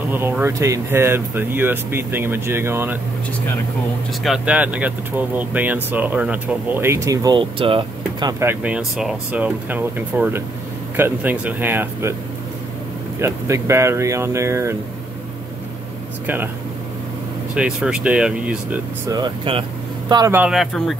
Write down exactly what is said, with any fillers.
A little rotating head with a U S B thingamajig on it, which is kind of cool. Just got that, and I got the twelve volt bandsaw, or not twelve volt, eighteen volt uh, compact bandsaw. So I'm kind of looking forward to cutting things in half. But got the big battery on there, and it's kind of today's first day I've used it. So I kind of thought about it after I'm recording.